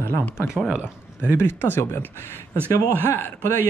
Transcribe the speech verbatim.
Den här lampan klarar jag då. Det här är Brittas jobb egentligen. Jag ska vara här på det här